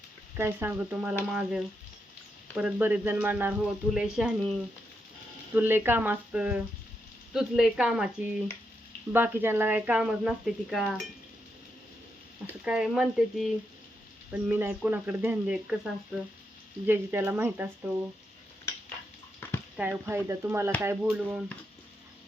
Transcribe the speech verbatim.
काय सांगू तुम्हाला माझं. परत बरेच जण म्हणणार हो तू लय शहाणी, तू लय काम असतं, तूच लय कामाची, बाकीच्यांना काय कामच नसते ती का, असं काय म्हणते ती. पण मी नाही कोणाकडे ध्यान देत. कसं असतं ज्याची त्याला माहीत असतो. काय फायदा तुम्हाला काय बोलून.